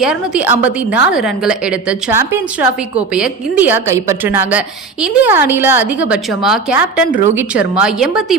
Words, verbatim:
இருநூத்தி ஐம்பத்தி நாலு ரன்களை எடுத்து சாம்பியன்ஸ் டிராபி கோப்பையை இந்தியா கைப்பற்றினாங்க. இந்திய அணியில அதிகபட்சமா கேப்டன் ரோஹித் சர்மா எண்பத்தி